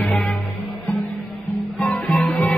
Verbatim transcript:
(no speech)